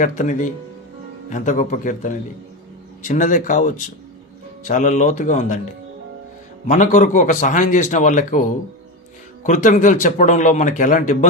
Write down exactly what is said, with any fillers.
కీర్తన ఇది ఎంత గొప్ప కీర్తన ఇది. చిన్నదే కావచ్చు, చాలా లోతుగా ఉందండి. మన కొరకు ఒక సహాయం చేసిన వాళ్లకు కృతజ్ఞతలు చెప్పడంలో మనకి ఎలాంటి ఇబ్బంది